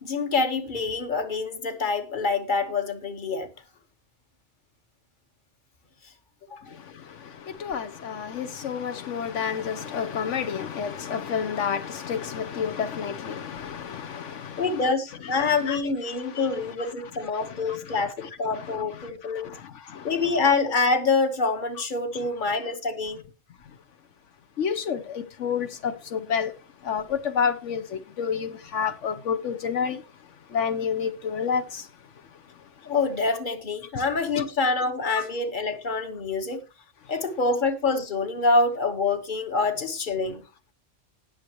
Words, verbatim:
Jim Carrey playing against the type like that was a brilliant. It was. Uh, he's so much more than just a comedian. It's a film that sticks with you definitely. It does. I have been meaning to revisit some of those classic thought-provoking films. Maybe I'll add the Truman Show to my list again. You should. It holds up so well. Uh, what about music? Do you have a go-to genre when you need to relax? Oh, definitely. I'm a huge fan of ambient electronic music. It's a perfect for zoning out, or working, or just chilling.